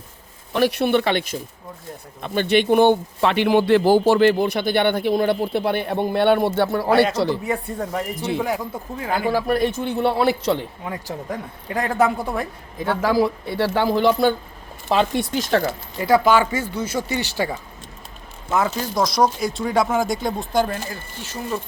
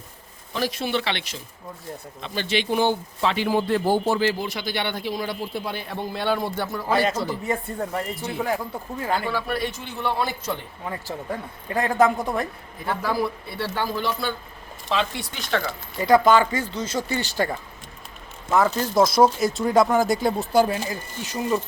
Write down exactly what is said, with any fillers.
অনেক সুন্দর কালেকশন। আপনার যে কোনো পার্টির মধ্যে বউ পরবে, বউর সাথে যারা থাকে ওনারা পড়তে পারে, এবং মেলার মধ্যে আপনার অনেক চলে। এখন তো বিয়ের সিজন ভাই, এই চুড়িগুলো এখন তো খুবই রানিং। এখন আপনার এই চুড়িগুলো অনেক চলে, অনেক চলে, তাই না? এটা এটার দাম কত ভাই? এটার দাম এটার দাম হলো আপনার পার পিস ত্রিশ টাকা। এটা পার পিস দুইশো তিরিশ টাকা পার পিস। দর্শক, এই চুড়িটা আপনারা দেখলে বুঝতে পারবেন এর কি সুন্দর